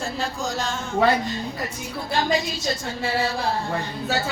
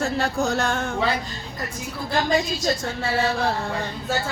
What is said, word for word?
nakola wagi kati kugambe chicho tonalaba